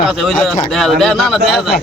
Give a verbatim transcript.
আছে ওই যে দেখা যায় না না দেখা যায়